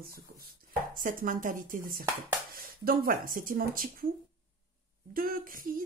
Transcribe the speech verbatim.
cette mentalité de certains. Donc voilà, c'était mon petit coup de cri